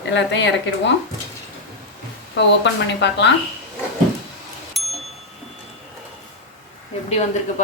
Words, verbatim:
எல்லாத்தையும் இறக்கிடுவோம். இப்போ ஓப்பன் பண்ணி பார்க்கலாம் எப்படி வந்திருக்கு.